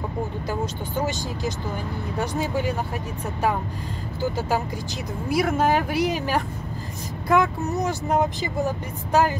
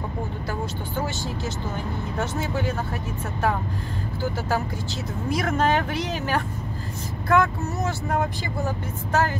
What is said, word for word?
по поводу того, что срочники, что они не должны были находиться там. Кто-то там кричит в мирное время. Как можно вообще было представить,